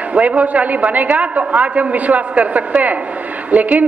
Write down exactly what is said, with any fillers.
वैभवशाली बनेगा तो आज हम विश्वास कर सकते हैं, लेकिन